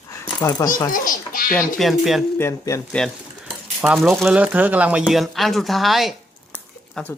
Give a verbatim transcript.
ไปไปไปเปลี่ยนเปลี่ยนเปลี่ยนเปลี่ยนเปลี่ยนเปลี่ยนความรกและเลอะเทอะกำลังมาเยือนอันสุดท้ายอันสุด